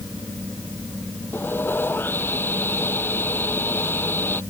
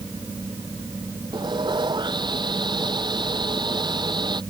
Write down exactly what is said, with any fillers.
(no speech)